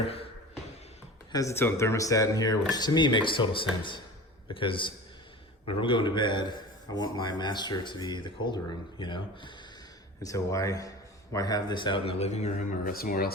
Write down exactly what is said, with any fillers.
Has its own thermostat in here, which to me makes total sense because whenever I'm going to bed, I want my master to be the colder room, you know? And so why, why have this out in the living room or somewhere else